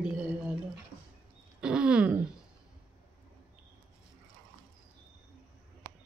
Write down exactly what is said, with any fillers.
হয়ে গেল।